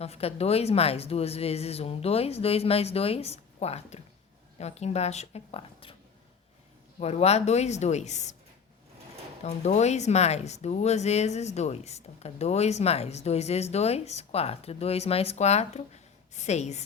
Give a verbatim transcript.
Então, fica dois mais duas vezes um, dois. dois mais dois, quatro. Então, aqui embaixo é quatro. Agora, o A dois, dois. Então, dois mais duas vezes dois. Então, fica dois mais dois vezes dois, quatro. dois mais quatro, seis.